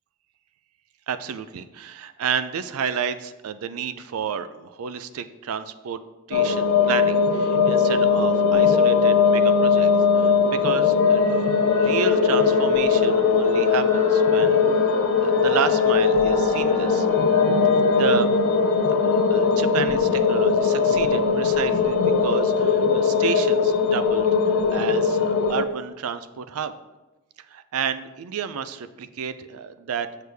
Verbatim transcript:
Absolutely. And this highlights uh, the need for holistic transportation planning instead of isolated mega projects because uh, r- real transformation only happens when uh, the last mile is seamless. The uh, Japanese technology succeeded precisely because uh, stations doubled as uh, urban transport hub, and India must replicate uh, that